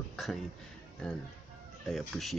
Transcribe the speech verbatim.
kind, and I appreciate